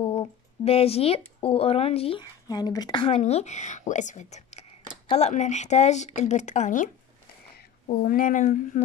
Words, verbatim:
وبيجي وأورانجي يعني برتقاني وأسود. هلأ بدنا نحتاج البرتقاني وبنعمل